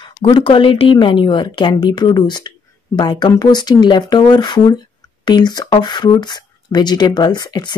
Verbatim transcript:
Good quality manure can be produced by composting leftover food, peels of fruits, vegetables, et cetera.